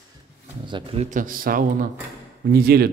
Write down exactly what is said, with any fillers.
Закрыто. Сауна. В неделю